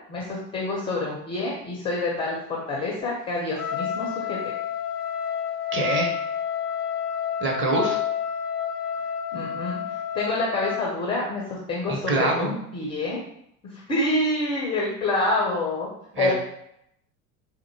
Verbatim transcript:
Me sostengo sobre un pie y soy de tal fortaleza que a Dios mismo sujeté. ¿Qué? ¿La cruz? Uh-uh. Tengo la cabeza dura, me sostengo ¿Un sobre clavo? un pie. Sí, el clavo. El